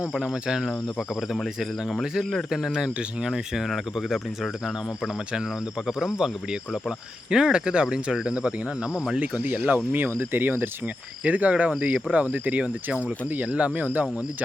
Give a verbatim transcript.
இப்போ நம்ம சேனலில் வந்து பார்க்க போகிறது மலை சீரியல் தாங்க. மலை சீரியல் எடுத்து என்னென்ன இன்ட்ரெஸ்டிங்கான விஷயம் நடக்க போகுது அப்படின்னு சொல்லிட்டு தான் நம்ம இப்போ நம்ம சேனலில் வந்து பார்க்க போகிறோம். வாங்க வீடியோக்குள்ளே போகலாம். என்ன நடக்குது அப்படின்னு சொல்லிட்டு வந்து பார்த்திங்கன்னா, நம்ம மல்லிக்கு வந்து எல்லா உண்மையை வந்து தெரிய வந்துருச்சுங்க. எதுக்காகடா வந்து எப்படா வந்து தெரிய வந்துச்சு, அவங்களுக்கு வந்து எல்லாமே வந்து அவங்க வந்து